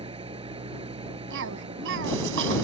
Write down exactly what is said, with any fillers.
No, no.